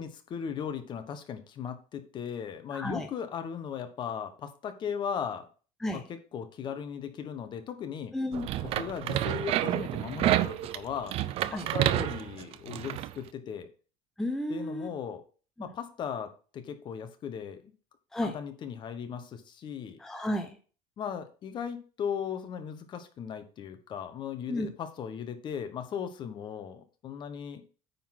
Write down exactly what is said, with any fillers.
に作る料理っていうのは確かに決まってて、ま、よはい。くあるのはやっぱパスタ系は、ま、はい。結構気軽にできるので、特にうん。僕が自炊を始めて間もない時とかは、パスタはい。料理をよく作ってて、うっていうのーん。も、ま、パスタって結構安くではい。簡単に手に入りますし、はい。まあ、意外とそんなに難しくないっていうか、もう茹うん。でパスタを茹でて、ま、ソースもそんなに